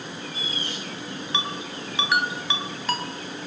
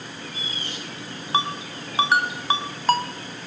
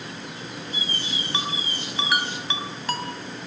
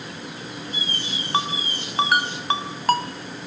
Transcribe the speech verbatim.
(no speech)